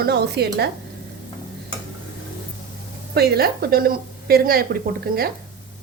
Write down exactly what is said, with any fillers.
ஒன்றும் அவசியம் இல்லை. இப்போ இதில் கொஞ்சோண்டு பெருங்காய பொடி போட்டுக்கோங்க.